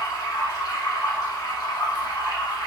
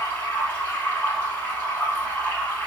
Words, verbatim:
(no speech)